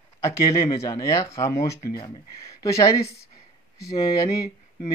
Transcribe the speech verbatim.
अकेले में जाना या खामोश दुनिया में। तो शायरी यानी